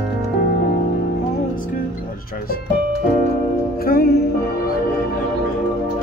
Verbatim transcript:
Oh, that's good. I'll just try this. Come.